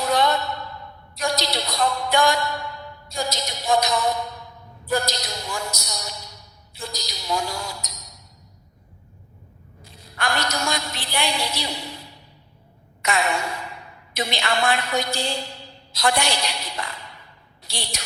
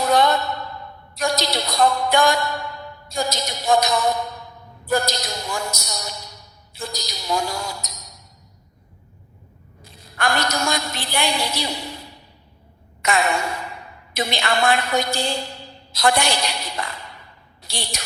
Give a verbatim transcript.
rot, roti tu khop dot, roti tu pothot, roti tu monsot, roti tu monot. আমি তোমাক বিদায় নিদিওঁ, কাৰণ তুমি আমাৰ সৈতে সদায় থাকিবা। গীত